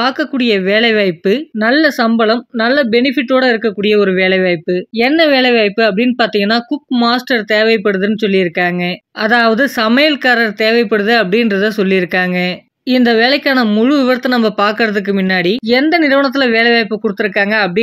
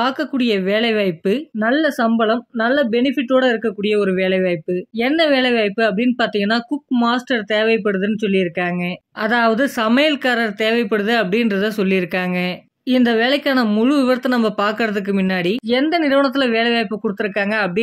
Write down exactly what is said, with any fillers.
பார்க்கக்கூடிய வேலைவாய்ப்பு, நல்ல சம்பளம், நல்ல பெனிஃபிட்டோட இருக்கக்கூடிய ஒரு வேலைவாய்ப்பு. என்ன வேலைவாய்ப்பு அப்படின்னு பார்த்தீங்கன்னா குக் மாஸ்டர் தேவைப்படுதுன்னு சொல்லியிருக்காங்க. அதாவது சமையல்காரர் தேவைப்படுது அப்படின்றத சொல்லியிருக்காங்க. இந்த வேலைக்கான முழு விவரத்தை நம்ம பார்க்கறதுக்கு முன்னாடி எந்த நிறுவனத்துல வேலைவாய்ப்பு கொடுத்துருக்காங்க அப்படி